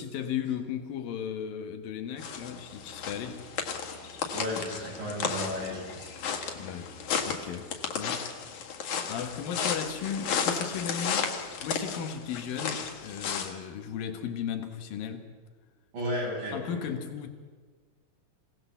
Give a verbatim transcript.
Si tu avais eu le concours euh, de l'E N A C, là, tu, tu serais allé? Ouais, je serais quand même allé. Ouais. Ok. Ouais. Alors pour moi, toi là-dessus, professionnellement, moi c'est quand j'étais jeune, euh, je voulais être rugbyman professionnel. Ouais, ok. Un peu comme tout.